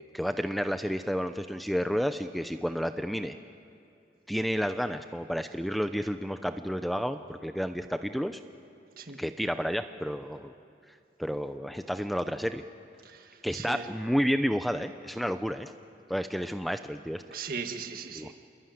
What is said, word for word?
que va a terminar la serie esta de baloncesto en silla de ruedas y que si cuando la termine tiene las ganas como para escribir los diez últimos capítulos de Vagabond, porque le quedan diez capítulos, sí. que tira para allá, pero, pero está haciendo la otra serie. Que está sí. muy bien dibujada, ¿eh? Es una locura, ¿eh? Pues es que él es un maestro, el tío este. Sí, sí, sí, sí. sí.